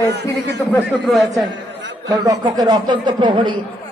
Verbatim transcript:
তিনি কিন্তু প্রস্তুত রয়েছেন গোলরক্ষকের অত্যন্ত প্রহরী